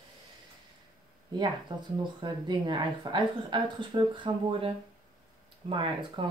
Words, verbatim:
ja, dat er nog uh, dingen eigenlijk voor uitge uitgesproken gaan worden. Maar het kan